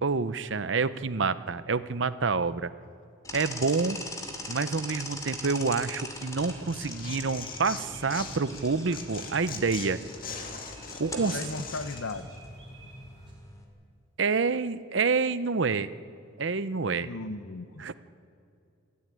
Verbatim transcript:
Poxa, é o que mata, é o que mata a obra. É bom, mas ao mesmo tempo eu acho que não conseguiram passar para o público a ideia. O conce... A imortalidade. É, é e não é. É e não é. Hum.